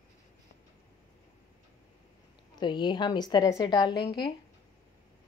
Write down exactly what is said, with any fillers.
तो ये हम इस तरह से डाल लेंगे।